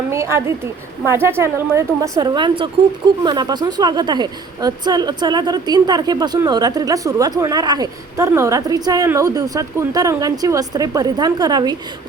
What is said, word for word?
मी आदिती, माझ्या चॅनलमध्ये तुम्हा सर्वांचं खूप खूप मनापासून स्वागत आहे. चल चला तर तीन तारखेपासून नवरात्रीला सुरुवात होणार आहे. तर नवरात्रीच्या या नऊ दिवसात कोणत्या रंगांची वस्त्रे परिधान करावी,